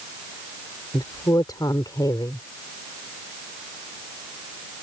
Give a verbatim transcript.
and poor Tom Cayley.